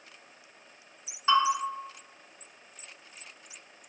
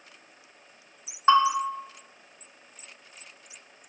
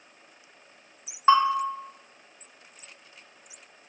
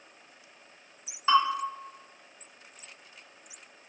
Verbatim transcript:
(no speech)